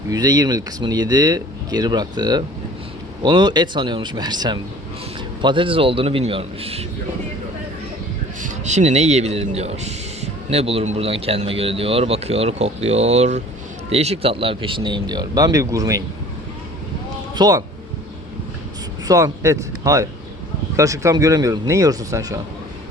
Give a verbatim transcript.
yüzde yirmilik kısmını yedi, geri bıraktı. Onu et sanıyormuş meğersem. Patates olduğunu bilmiyormuş. Şimdi ne yiyebilirim diyor. Ne bulurum buradan kendime göre diyor. Bakıyor, kokluyor. Değişik tatlar peşindeyim diyor. Ben bir gurmeyim. Soğan. Soğan, et. Hayır. Karışık tam göremiyorum. Ne yiyorsun sen şu an?